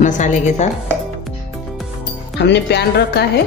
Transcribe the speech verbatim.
मसाले के साथ हमने पैन रखा है